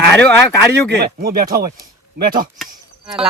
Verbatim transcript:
આર્યો આ કાર્યું કે હું બેઠો હોય બેઠો